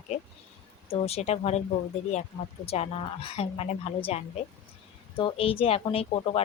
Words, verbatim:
থাকে, তো সেটা ঘরের বউদেরই একমাত্র জানা মানে ভালো জানবে। তো এই যে এখন এই কোটো